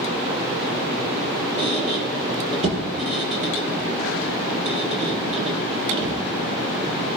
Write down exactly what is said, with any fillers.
(no speech)